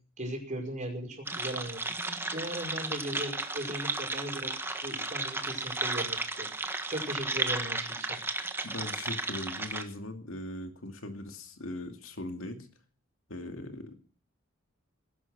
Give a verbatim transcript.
Gezip gördüğün yerleri çok güzel anlatır. Umarım ben de gezip özellikle Belgrad ve İstanbul'u kesinlikle görmek istiyorum. Çok teşekkür ederim. Ben teşekkür ederim. Her zaman e, konuşabiliriz. E, sorun değil. E,